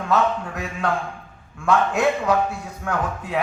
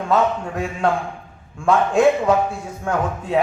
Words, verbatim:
मातृ निवेदनम एक वक्ति जिसमें होती है